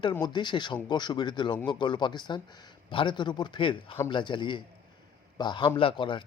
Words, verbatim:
তার মধ্যেই সেই সংঘর্ষ বিরতি লঙ্ঘন করল পাকিস্তান, ভারতের উপর ফের হামলা চালিয়ে বা হামলা করার